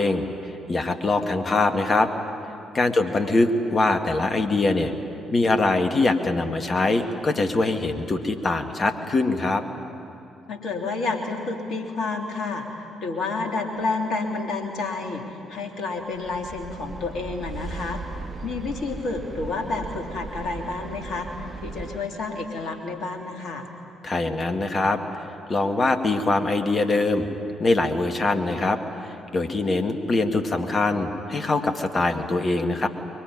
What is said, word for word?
อย่าคัดลอกทั้งภาพนะครับการจดบันทึกว่าแต่ละไอเดียเนี่ยมีอะไรที่อยากจะนำมาใช้ก็จะช่วยให้เห็นจุดที่ต่างชัดขึ้นครับ ถ้าเกิดว่าอยากจะฝึกตีความค่ะหรือว่าดัดแปลงแรงบันดาลใจให้กลายเป็นลายเซ็นของตัวเองอะนะคะมีวิธีฝึกหรือว่าแบบฝึกหัดอะไรบ้างไหมคะที่จะช่วยสร้างเอกลักษณ์ได้บ้างนะคะถ้าอย่างนั้นนะครับลองวาดตีความไอเดียเดิมในหลายเวอร์ชันนะครับโดยที่เน้นเปลี่ยนจุดสำคัญให้เข้ากับสไตล์ของตัวเองนะครับ